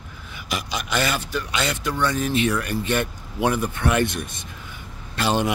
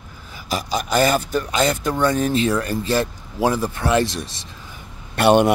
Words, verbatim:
I, I have to I have to run in here and get one of the prizes. Pal and I